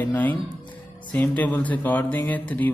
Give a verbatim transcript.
nine, same table से काट देंगे, थ्री